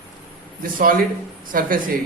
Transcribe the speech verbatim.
the solid surface area.